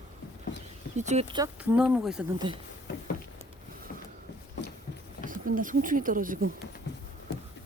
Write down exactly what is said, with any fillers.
이쪽에 쫙 등나무가 있었는데 그래서 맨날 송충이 떨어지고